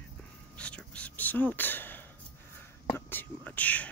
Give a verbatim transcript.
Start with some salt, not too much.